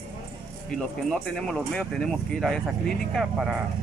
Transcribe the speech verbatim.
Y los que no tenemos los medios tenemos que ir a esa clínica para